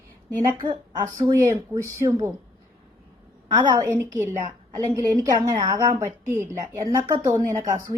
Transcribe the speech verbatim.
നിനക്ക് അസൂയയും കുശുമ്പും അതാ എനിക്കില്ല, അല്ലെങ്കിൽ എനിക്ക് അങ്ങനെ ആകാൻ പറ്റിയില്ല എന്നൊക്കെ തോന്നി നിനക്ക് അസൂയ